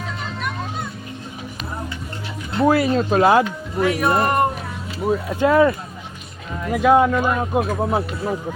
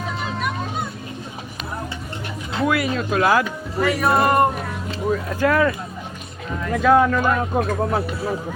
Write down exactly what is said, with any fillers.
Buwi nyo to, lad? Buwi nyo? Buwi. Sir, nag-ano lang ako, kapamangkot-mangkot.